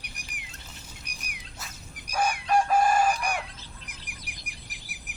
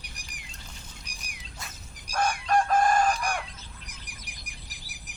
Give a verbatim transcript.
(no speech)